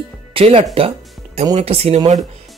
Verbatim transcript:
ট্রেলারটা এমন একটা সিনেমার